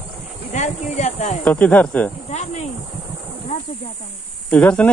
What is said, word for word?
इधर क्यों जाता है? तो किधर से? इधर नहीं, उधर से जाता है। इधर से नहीं?